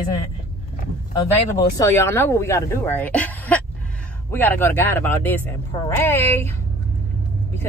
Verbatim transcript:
isn't available. So y'all know what we got to do, right? We got to go to God about this and pray.